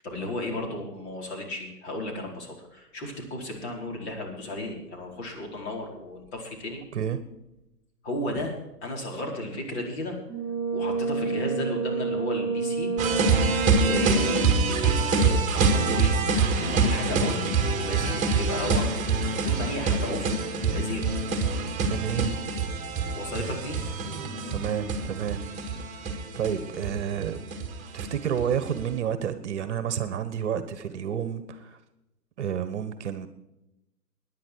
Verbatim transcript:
طب اللي هو ايه برضه ما وصلتش، هقول لك انا ببساطه. شفت الكوبس بتاع النور اللي احنا بندوس عليه لما نخش الاوضه ننور ونطفي تاني؟ اوكي. هو ده، انا صغرت الفكره دي كده وحطيتها في الجهاز ده اللي قدامنا اللي هو البي سي. تمام تمام. طيب آه، تفتكر هو ياخد مني وقت قد ايه؟ يعني انا مثلا عندي وقت في اليوم آه، ممكن